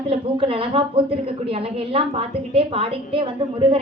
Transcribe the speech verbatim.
பூக்கள் அழகா பூத்திருக்கக்கூடிய அழகையெல்லாம் பார்த்துக்கிட்டே பாடிக்கிட்டே வந்து முருகரை